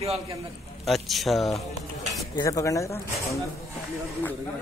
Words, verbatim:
दीवार के अंदर। अच्छा, इसे पकड़ना जरा।